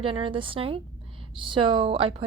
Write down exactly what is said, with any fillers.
dinner this night. So I put